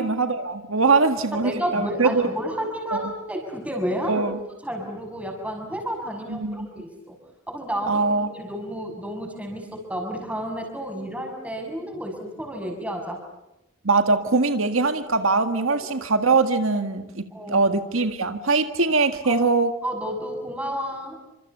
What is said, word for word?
하더라. 뭐 하는지 아 내가 모르겠다고 뭘 아니 뭘 되도록. 하긴 어. 하는데 그게 왜 어. 하는지도 잘 모르고 약간 회사 다니면 그런 게 음. 있어. 아 근데 아무튼 어. 오늘 너무, 너무 재밌었다. 우리 다음에 또 일할 때 힘든 거 있으면 서로 얘기하자. 맞아. 고민 얘기하니까 마음이 훨씬 가벼워지는 입 어 어. 느낌이야. 화이팅 해 어. 계속. 어 너도 고마워.